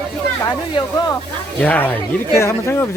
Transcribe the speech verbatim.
나누려고. 야, 이렇게 한번 생각해보세요.